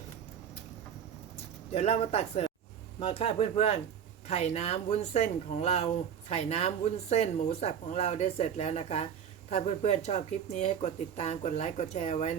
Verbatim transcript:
เดี๋ยวเรามาตักเสิร์ฟมาค่ะเพื่อนๆไข่น้ำวุ้นเส้นของเราไข่น้ำวุ้นเส้นหมูสับของเราได้เสร็จแล้วนะคะถ้าเพื่อนๆชอบคลิปนี้ให้กดติดตามกดไลค์กดแชร์ไว้